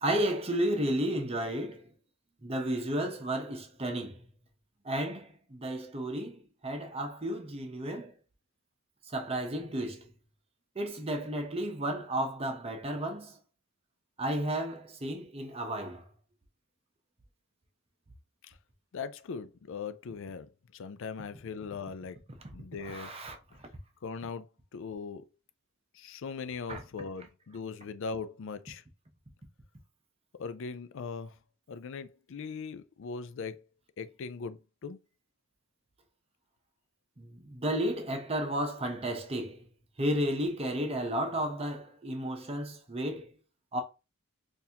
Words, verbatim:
I actually really enjoyed it. The visuals were stunning, and the story had a few genuine, surprising twists. It's definitely one of the better ones I have seen in a while. That's good uh, to hear. Sometimes I feel uh, like they gone out to so many of uh, those without much organ. Uh, organically was the act- acting good too. The lead actor was fantastic. He really carried a lot of the emotions weight of